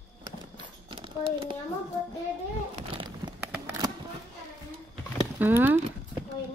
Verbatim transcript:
Oh, ini mama buat dede. Hmm?